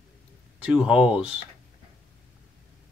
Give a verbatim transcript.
Two holes.